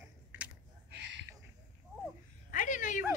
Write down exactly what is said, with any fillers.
I didn't know you were